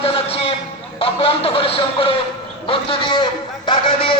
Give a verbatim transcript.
অক্লান্ত পরিশ্রম করে বুদ্ধি দিয়ে টাকা দিয়ে